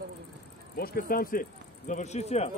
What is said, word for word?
Бошка, сам си. Завърши си я.